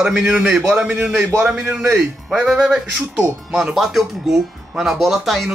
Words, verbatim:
Bora, menino Ney, bora, menino Ney, bora, menino Ney. Vai, vai, vai, vai. Chutou. Mano, bateu pro gol. Mano, a bola tá indo.